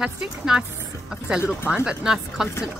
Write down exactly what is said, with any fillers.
fantastic. Nice, like I say, little climb, but nice constant